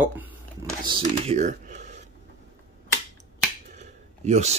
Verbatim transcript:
let's see here. You'll see.